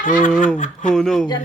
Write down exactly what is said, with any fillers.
Oh no! Oh no!